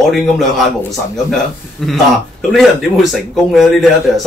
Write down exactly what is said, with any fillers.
我亂咁兩眼無神咁樣嚇，咁呢人點會成功咧？呢啲一定係